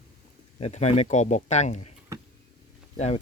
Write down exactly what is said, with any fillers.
แต่ทำไมไม่ก่อบอกตั้งยาย